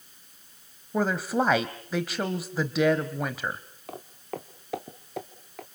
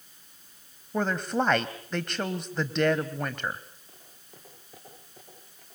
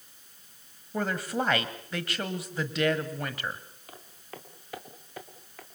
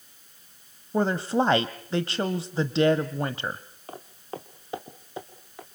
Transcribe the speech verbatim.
For their flight, they chose the dead of winter.